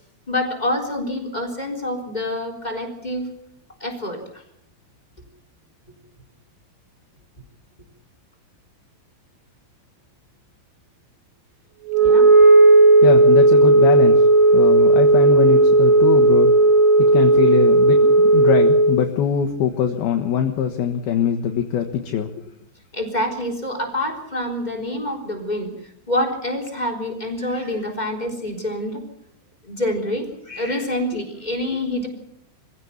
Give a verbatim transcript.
but also give a sense of the collective effort. Yeah. Yeah, that's a good balance. Uh, I find when it's uh, too broad, it can feel a bit dry, but too focused on one person can miss the bigger picture. Exactly. So, apart from the name of the wind, what else have you enjoyed in the fantasy genre, genre recently? Any hidden